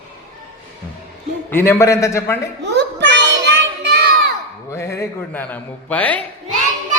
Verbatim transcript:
ఈ నెంబర్ ఎంత చెప్పండి? వెరీ గుడ్ నాన్న, ముప్పై